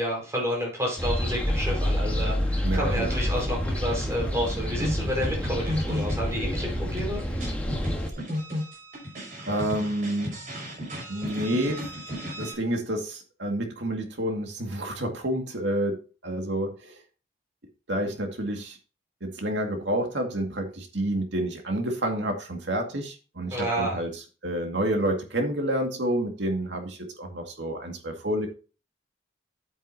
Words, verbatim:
Ja, verlorenen Posten auf dem sinkenden Schiff an. Also da kann man ja durchaus noch gut was äh, rausholen. Wie sieht es denn bei der Mitkommilitonen aus? Haben die ähnliche Probleme? Ähm, nee. Das Ding ist, dass äh, Mitkommilitonen ist ein guter Punkt. Äh, also, da ich natürlich jetzt länger gebraucht habe, sind praktisch die, mit denen ich angefangen habe, schon fertig. Und ich habe dann Ah, halt äh, neue Leute kennengelernt, so. Mit denen habe ich jetzt auch noch so ein, zwei Vorlesungen